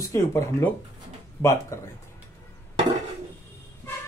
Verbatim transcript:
उसके ऊपर हम लोग बात कर रहे थे।